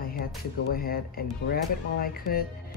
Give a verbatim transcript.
I had to go ahead and grab it while I could